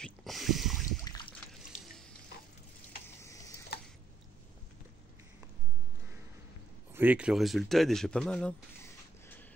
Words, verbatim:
Puis... Vous voyez que le résultat est déjà pas mal, hein.